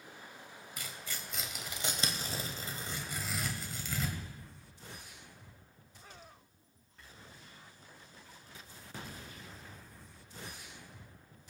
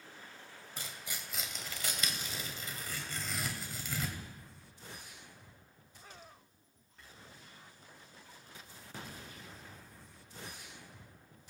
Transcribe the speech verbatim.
(no speech)